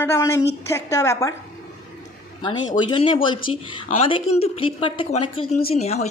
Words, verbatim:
এটা মানে মিথ্যা একটা ব্যাপার। মানে ওই জন্যে বলছি আমাদের কিন্তু ফ্লিপকার্ট থেকে অনেক কিছু জিনিসই নেওয়া হয়েছে।